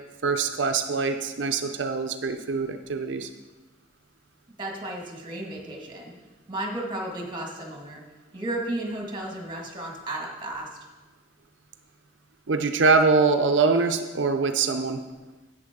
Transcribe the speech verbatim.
first class flights, nice hotels, great food, activities. That's why it's a dream vacation. Mine would probably cost similar. European hotels and restaurants add up fast. Would you travel alone or, or with someone?